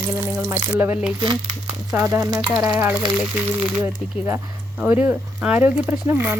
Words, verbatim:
എങ്കിലും നിങ്ങൾ മറ്റുള്ളവരിലേക്കും സാധാരണക്കാരായ ആളുകളിലേക്ക് ഈ വീഡിയോ എത്തിക്കുക. ഒരു ആരോഗ്യ പ്രശ്നം